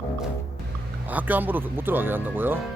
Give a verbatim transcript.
학교 함부로 못 들어가게 한다고요?